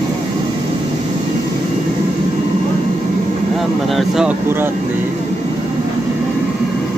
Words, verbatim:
Hamma narsa akkuratli.